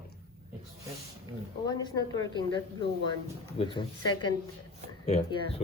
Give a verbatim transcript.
Express. Mm. One is not working, that blue one. Which one? Second. Yeah. yeah. So